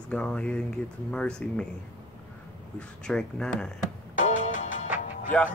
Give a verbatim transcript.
Let's go ahead and get to Mercy Me. We should track nine. Yeah.